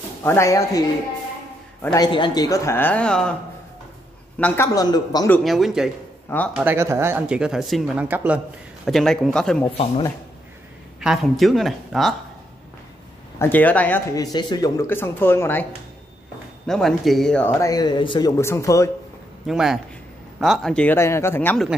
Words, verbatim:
Ở đây thì ở đây thì anh chị có thể uh, nâng cấp lên được vẫn được nha quý anh chị. Đó, ở đây có thể anh chị có thể xin và nâng cấp lên. Ở trên đây cũng có thêm một phòng nữa nè, hai phòng trước nữa nè. Đó, anh chị ở đây thì sẽ sử dụng được cái sân phơi ngoài đây. Nếu mà anh chị ở đây sử dụng được sân phơi, nhưng mà đó anh chị ở đây có thể ngắm được nè,